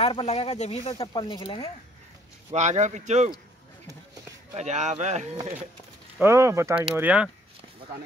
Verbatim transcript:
Tyre पर लगेगा जब ही तो चप्पल निकलेंगे। वो आ गया पिच्चू। पंजाब है। ओ बता क्यों रिया?